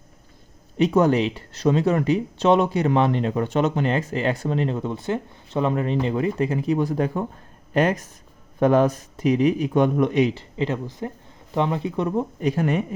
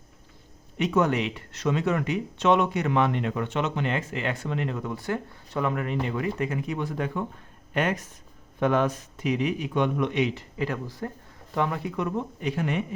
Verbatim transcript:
Equal eight সমীকরণটি চলকের মান নির্ণয় করো। চলক মানে এক্স, এই এক্স এর মান নির্ণয় করতে বলছে। চলো আমরা নির্ণয় করি। তো এখানে কী বলছে দেখো, এক্স প্লাস থ্রি ইকুয়াল হলো এইট, এটা বলছে। তো আমরা কি করব, এখানে